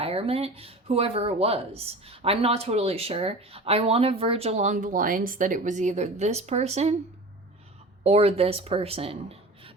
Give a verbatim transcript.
environment, whoever it was. I'm not totally sure. I want to verge along the lines that it was either this person or this person.